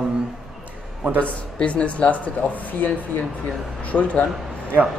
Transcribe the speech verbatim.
Und das Business lastet auf vielen, vielen, vielen Schultern. Ja.